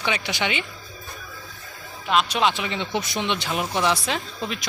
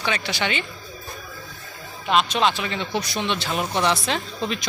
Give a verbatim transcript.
একটা শাড়ি, আঁচল আঁচলে কিন্তু খুব সুন্দর ঝালর করা আছে, খুবই